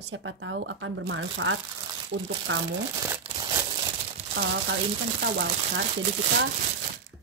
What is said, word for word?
siapa tahu akan bermanfaat untuk kamu. Uh, kali ini kan kita wildcard, jadi kita